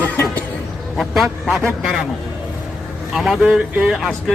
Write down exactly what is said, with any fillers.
অর্থাৎ পাঠক দাঁড়ানো। আমাদের এই আজকে